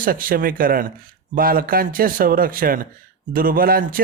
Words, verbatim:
सक्षमीकरण, बालकांचे संरक्षण, दुर्बलांचे